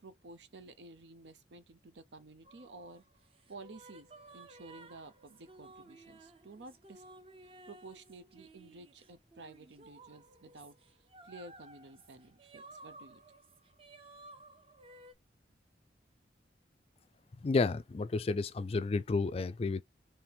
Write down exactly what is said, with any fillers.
proportional reinvestment into the community or policies ensuring the public contributions do not disproportionately enrich uh, private individuals without clear communal benefits. What do you think? Yeah, what you said is absolutely true. I agree with